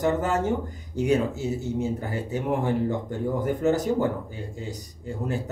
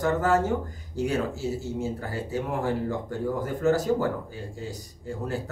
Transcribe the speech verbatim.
hacer daño y, bueno, y, y mientras estemos en los periodos de floración, bueno, es, es, es un estado